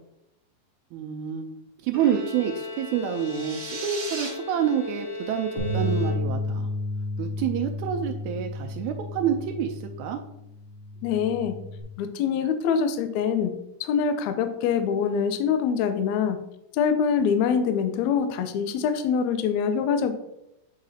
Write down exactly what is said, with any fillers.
음, 기본 루틴에 익숙해진 다음에 시그니처를 추가하는 게 부담이 적다는 말이 와닿아. 루틴이 흐트러질 때 다시 회복하는 팁이 있을까? 네, 루틴이 흐트러졌을 땐 손을 가볍게 모으는 신호 동작이나 짧은 리마인드 멘트로 다시 시작 신호를 주면 효과적입니다.